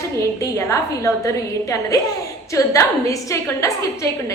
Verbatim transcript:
ఏంటి, ఎలా ఫీల్ అవుతారు ఏంటి అన్నది చూద్దాం. మిస్ చేయకుండా, స్కిప్ చేయకుండా.